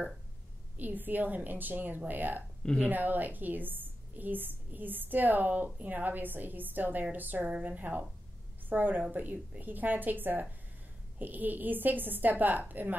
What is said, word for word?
you feel him inching his way up. Mm-hmm. You know, like he's he's he's still, you know, obviously he's still there to serve and help Frodo, but you he kind of takes a he he takes a step up in my